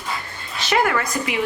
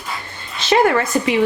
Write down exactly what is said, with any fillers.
share the recipe with